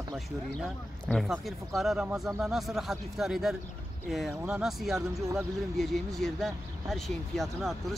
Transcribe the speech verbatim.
yaklaşıyor evet. Fakir fukara Ramazan'da nasıl rahat iftar eder, ona nasıl yardımcı olabilirim diyeceğimiz yerde her şeyin fiyatını arttırır.